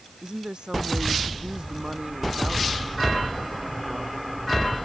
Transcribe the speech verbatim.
Isn't there some way you could use the money without using it? Um